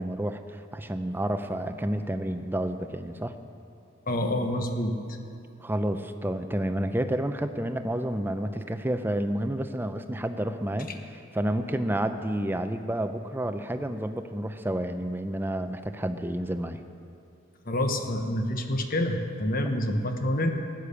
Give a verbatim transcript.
لما اروح عشان اعرف اكمل تمرين، ده قصدك يعني صح؟ اه اه مظبوط. خلاص طب تمام، انا كده تقريبا خدت منك معظم المعلومات الكافيه. فالمهم بس انا ناقصني حد اروح معاه، فانا ممكن اعدي عليك بقى بكره ولا حاجه نظبط ونروح سوا، يعني بما ان انا محتاج حد ينزل معايا. خلاص ما- مفيش مشكلة، تمام نظبطها وننزل.